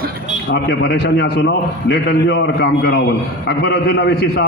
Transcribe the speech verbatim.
आपके परेशानियाँ सुनाओ, लेटन लियो और काम कराओ। अकबरुद्दीन अवैसी साहब